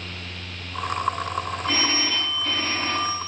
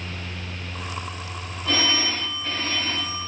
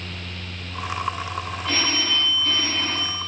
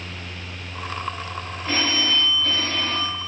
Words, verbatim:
(no speech)